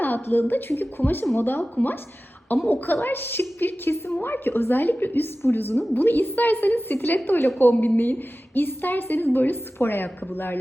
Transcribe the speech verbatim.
rahatlığında çünkü kumaşı modal kumaş. Ama o kadar şık bir kesim var ki özellikle üst bluzunu. Bunu isterseniz stiletto ile kombinleyin. İsterseniz böyle spor ayakkabılarla.